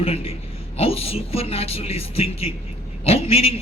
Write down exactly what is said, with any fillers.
చూడండి. How super natural is thinking, how meaning